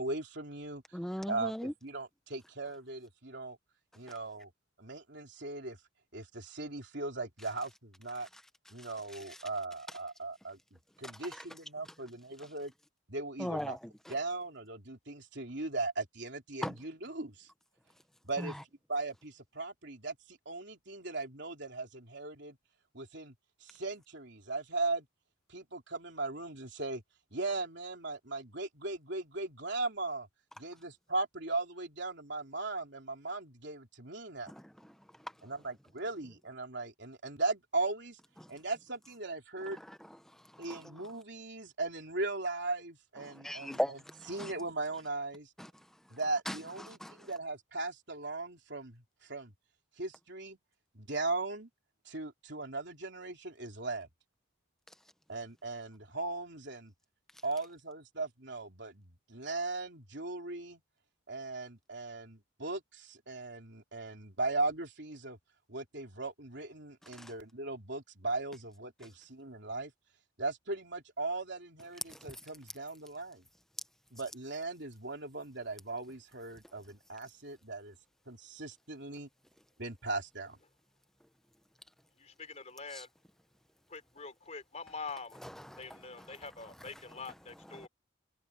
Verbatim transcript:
away from you. Mm-hmm. Uh, if you don't take care of it, if you don't, you know, maintenance it, if if the city feels like the house is not, you know, uh, uh, uh, conditioned enough for the neighborhood, they will either right. knock it down or they'll do things to you that at the end of the end you lose. But right. if you buy a piece of property, that's the only thing that I know that has inherited within centuries. I've had people come in my rooms and say, yeah, man, my, my great, great, great, great grandma gave this property all the way down to my mom, and my mom gave it to me now. And I'm like, really? And I'm like, and, and that always, and that's something that I've heard in movies and in real life and, and, and seen it with my own eyes, that the only thing that has passed along from from history down to to another generation is land. And and homes and all this other stuff, no. But land, jewelry, and and books and and biographies of what they've wrote, written in their little books, bios of what they've seen in life. That's pretty much all that inheritance that comes down the line. But land is one of them that I've always heard of, an asset that has consistently been passed down. You speaking of the land, quick, real quick. My mom, they, they have a vacant lot next door.